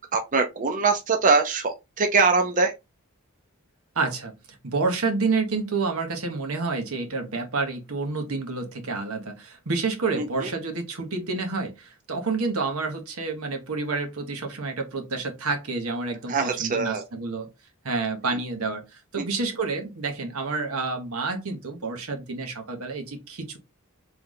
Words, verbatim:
আপনার কোন নাস্তাটা সবথেকে আরাম দেয়? আচ্ছা, বর্ষার দিনের কিন্তু আমার কাছে মনে হয় যে এটার ব্যাপার একটু অন্য দিনগুলোর থেকে আলাদা। বিশেষ করে হু, হু। বর্ষা যদি ছুটির দিনে হয়, তখন কিন্তু আমার হচ্ছে মানে পরিবারের প্রতি সবসময় একটা প্রত্যাশা থাকে যে আমার একদম আচ্ছা। পছন্দের নাস্তাগুলো হ্যাঁ, বানিয়ে দেওয়ার। তো হু, বিশেষ করে দেখেন আমার আ মা কিন্তু বর্ষার দিনে সকালবেলা এই যে খিচু